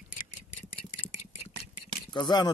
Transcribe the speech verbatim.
Казан